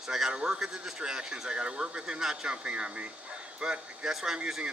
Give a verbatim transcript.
So I got to work with the distractions. I got to work with him not jumping on me. But that's why I'm using a